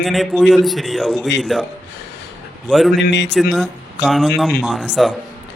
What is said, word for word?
ഇങ്ങനെ പോയാൽ ശരിയാവുകയില്ല. വരുണിനെ ചെന്ന് കാണുന്ന മാനസ